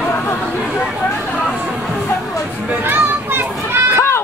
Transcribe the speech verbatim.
靠！